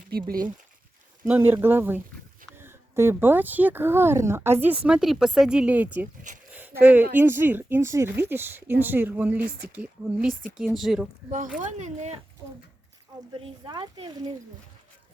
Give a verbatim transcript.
Библии. Номер главы. Ты бачишь, як гарно. А здесь, смотри, посадили эти. Э, инжир, инжир, видишь? Инжир, вон листики, вон листики инжиру. Вагони не об... обрізати внизу.